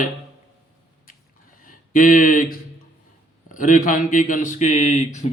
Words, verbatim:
कि रेखांकित अंश के